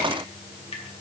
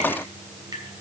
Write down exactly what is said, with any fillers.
(no speech)